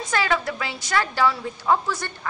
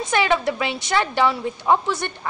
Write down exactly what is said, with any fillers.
One side of the brain shut down with opposite